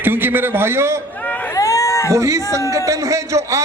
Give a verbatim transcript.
क्योंकि मेरे भाइयों वही संगठन है जो